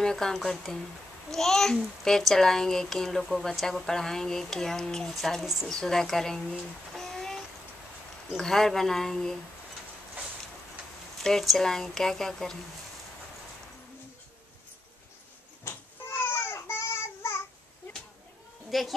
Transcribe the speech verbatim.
में काम करते हैं, पेट चलाएंगे कि इन लोग को बच्चा को पढ़ाएंगे कि हम शादी शुदा करेंगे, घर बनाएंगे, पेट चलाएंगे, क्या क्या करेंगे। देखिए